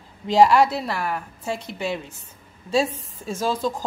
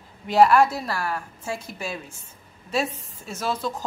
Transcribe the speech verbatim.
we are adding our turkey berries. This is also called